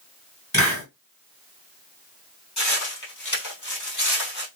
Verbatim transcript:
(no speech)